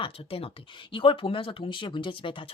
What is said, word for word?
저 때는 어떻게 이걸 보면서 동시에 문제집에 다